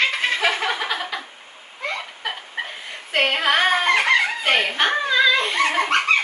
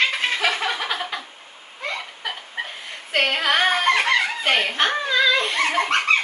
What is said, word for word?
Say hi. Say hi.